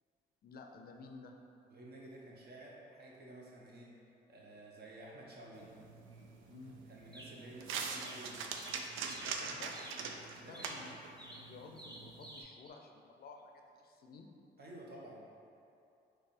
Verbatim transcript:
لا، ده مين ده؟ ابراهيم ناجي ده كان شاعر حاجه كده مثلا ايه، آه زي احمد شوقي. مم. كان من الناس اللي هي بتسمع قوي. ده كانوا بيقعدوا في الغرفات بالشهور عشان يطلعوا حاجات في السنين. ايوه طبعا.